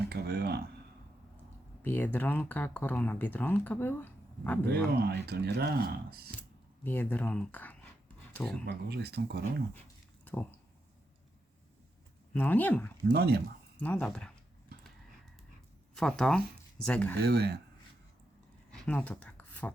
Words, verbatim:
Taka była. Biedronka, Korona. Biedronka była? A była. Była i to nie raz. Biedronka. Tu. Chyba gorzej z tą Koroną. Tu. No nie ma. No nie ma. No dobra. Foto. Zegar. Były. No to tak. Foto.